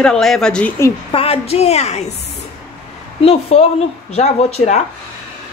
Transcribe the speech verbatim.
Primeira leva de empadinhas no forno, já vou tirar.